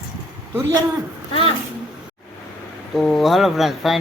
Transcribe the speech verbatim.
તુરિયાનું હા. તો હાલો friends fine